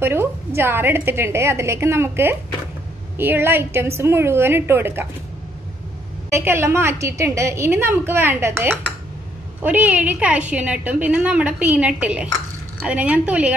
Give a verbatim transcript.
ഒരു ജാർ എടുത്തിട്ടുണ്ട്. അതിലേക്ക് നമുക്ക് ഈ ഉള്ള ഐറ്റംസ് മുഴുവൻ ഇട്ട് കൊടുക്കാം. ഇതിലേക്കെല്ലാം മാറ്റിയിട്ടുണ്ട്. ഇനി നമുക്ക് വേണ്ടത് ഒരു ഏഴ് കാഷ്യൂ നട്ടും പിന്നെ നമ്മുടെ പീനട്ടില്ലേ, അതിനെ ഞാൻ തൊലി